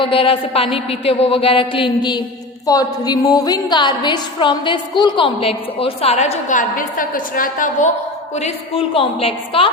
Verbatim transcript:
वगैरह से पानी पीते वो वगैरह क्लीन की। Fourth, removing garbage from the school complex, और सारा जो गार्बेज था, कचरा था, वो पूरे स्कूल कॉम्प्लेक्स का